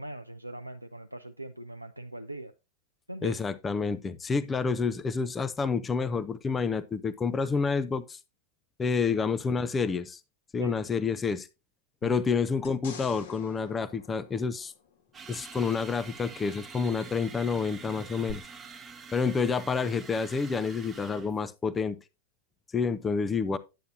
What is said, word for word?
menos, sinceramente, con el paso del tiempo y me mantengo al día. ¿Sí entiendes? Exactamente. Sí, claro, eso es, eso es hasta mucho mejor porque imagínate, te compras una Xbox, eh, digamos unas series, ¿sí? Una Series S, pero tienes un computador con una gráfica, eso es, es con una gráfica que eso es como una treinta noventa más o menos. Pero entonces ya para el G T A seis ya necesitas algo más potente, ¿sí? Entonces igual.